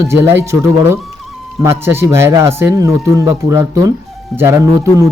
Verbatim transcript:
জেলায় ছোট বড় মাছ চাষি ভাইয়েরা আছেন, নতুন বা পুরাতন, যারা নতুন